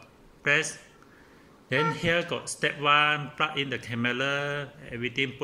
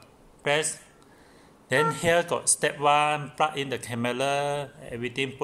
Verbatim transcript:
press. Then here got step one, plug in the camera, everything.